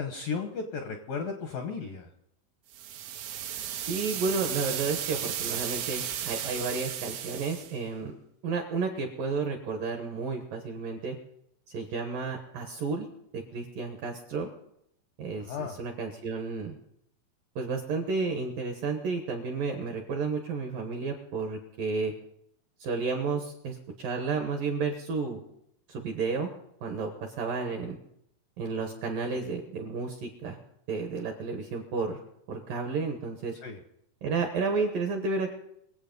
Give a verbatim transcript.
canción que te recuerda a tu familia. Sí, bueno, la verdad es que afortunadamente hay, hay varias canciones. Em, una, una que puedo recordar muy fácilmente se llama Azul de Cristian Castro. Es, es Ajá. una canción pues bastante interesante y también me, me recuerda mucho a mi familia porque solíamos escucharla, más bien ver su, su video cuando pasaban en, en los canales de, de música de, de la televisión por, por cable. Entonces Sí. era, era muy interesante ver